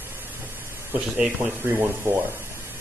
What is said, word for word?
which is eight point three one four.